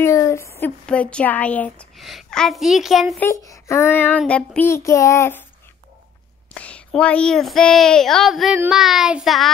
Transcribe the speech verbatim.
Blue Supergiant. As you can see, I'm the biggest. What you say over my side?